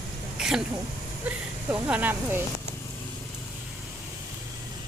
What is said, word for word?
กันถุงถุงเขานำเลย